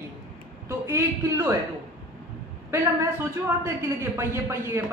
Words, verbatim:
तो एक किलो है। तो पहले मैं सोचो आधे किलो के पहिए पहिए